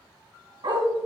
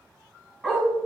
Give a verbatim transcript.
(no speech)